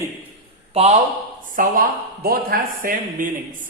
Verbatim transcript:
Pau, Sawa both has same meanings.